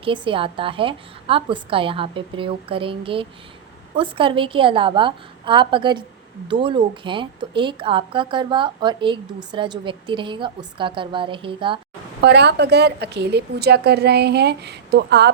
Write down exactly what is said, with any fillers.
कैसे आता है आप उसका यहाँ पे प्रयोग करेंगे। उस करवे के अलावा आप अगर दो लोग हैं तो एक आपका करवा और एक दूसरा जो व्यक्ति रहेगा उसका करवा रहेगा। और आप अगर अकेले पूजा कर रहे हैं तो आप